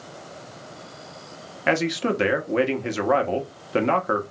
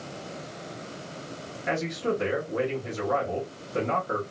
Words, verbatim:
As he stood there, waiting his arrival, the knocker